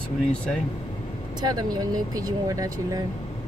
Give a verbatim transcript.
What do you say? Tell them your new Pidgin word that you learned.